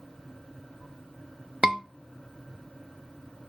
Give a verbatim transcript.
(no speech)